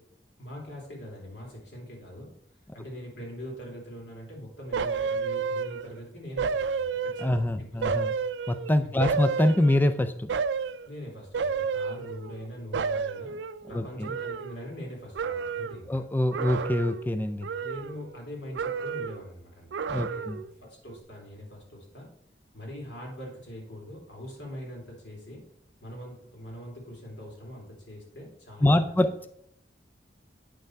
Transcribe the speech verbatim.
మా క్లాస్‌కే కాదండి. మా సెక్షన్‌కే కాదు. అంటే నేను ఇప్పుడు ఎనిమిదో తరగతిలో ఉన్నానంటే మొత్తం ఎనిమిదో ఎనిమిదో తరగతికి నేనే ఆహా! ఖచ్చితంగా టిప్పు. ఆహా! మొత్తం క్లాస్ మొత్తానికి మీరే ఫస్టు. నేనే ఫస్ట్. ఆరు నూరైనా, నూరు కాదైనా ఓకే. ప్రపంచం తలకిందులైనా నేనే ఫస్ట్ అంతే ఓ ఇంకా. ఓ ఓకే. ఓకేనండి. నేను అదే మైండ్‌సెట్‌తోని ఉండేవాడిననమాట. అంటే ఓకే. ఫస్ట్ ఒస్తా, నేనే ఫస్ట్ ఒస్తా. మరీ హార్డ్ వర్క్ చేయకూడదు. అవసరమైనంత చేసి మన వంతు మన వంతు కృషి ఎంత అవసరమో అంత చేస్తే చాలు స్మార్ట్ వర్క్